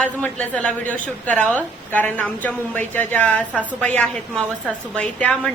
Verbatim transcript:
आज म्हटलं चला व्हिडिओ शूट करावं, कारण आमच्या मुंबईच्या ज्या सासूबाई आहेत, मावस सासूबाई, त्या